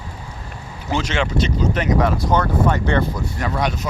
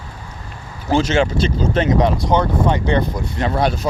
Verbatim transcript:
I want you to get a particular thing about it. It's hard to fight barefoot if you've never had to fight.